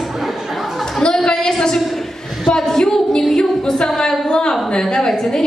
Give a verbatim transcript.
Ну и, конечно же, подъюбник, юбку самое главное. Давайте,